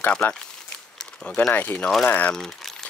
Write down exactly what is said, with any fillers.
cặp lại. Còn cái này thì nó là